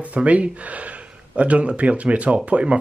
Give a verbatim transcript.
For me, it doesn't appeal to me at all. Putting my